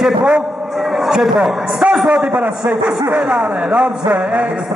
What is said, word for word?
Ciepło? Ciepło. sto złotych po raz trzeci. Dobrze.